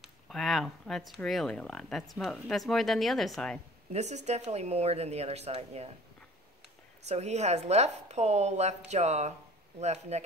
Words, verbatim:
Wow, that's really a lot. That's mo that's more than the other side. This is definitely more than the other side, yeah. So he has left pole, left jaw, left neck